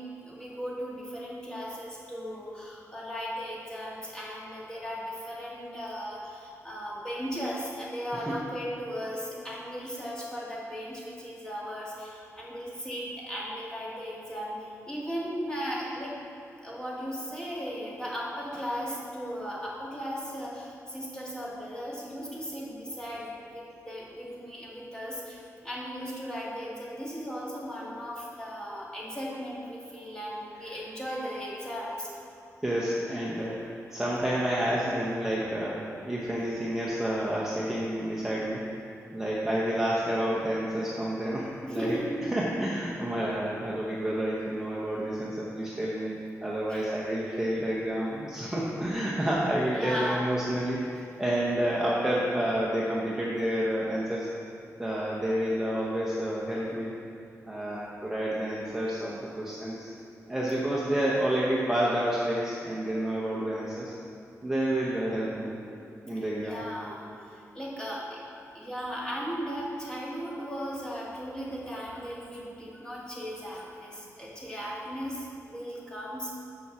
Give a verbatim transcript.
we go to different classes to uh, write the exams, and there are different uh, uh, benches and they are allocated to us, and we'll search for that bench which is ours, and we'll sit and we'll write the exam. Even uh, like uh, what you say, the upper class to uh, upper class uh, sisters or brothers used to sit beside with the, with me with us, and we used to write the exam. This is also one of the excitement we feel, and we enjoy the exams. Yes, and uh, sometime I ask him like uh, if any seniors uh, are sitting beside me, like I will ask about the answers from them. Like, my uh, hello big brother, if you know about this answer, please tell me. Otherwise, I will fail the exam. So I will tell them Yeah. emotionally. And uh, after uh, they completed their answers, uh, they will always uh, help me uh, to write the answers of the questions. As because they already passed our stage and they know about the answers, they will uh, help me in the exam. Yeah, like uh, yeah, and uh, childhood was uh, truly the time when we did not chase happiness. Uh, ch- happiness will comes